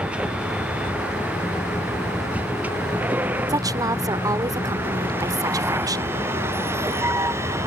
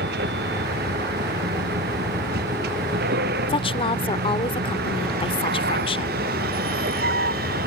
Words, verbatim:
Such loves are always accompanied by such friendship.